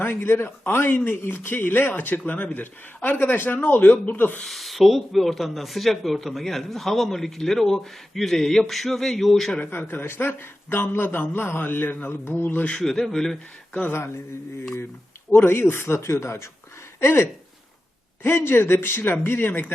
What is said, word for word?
hangileri aynı ilke ile açıklanabilir? Arkadaşlar ne oluyor? Burada soğuk bir ortamdan sıcak bir ortama geldiğimizde hava molekülleri o yüzeye yapışıyor ve yoğuşarak arkadaşlar damla damla hallerini alıp buğulaşıyor değil mi? Böyle gaz halini, orayı ıslatıyor daha çok. Evet, tencerede pişirilen bir yemekten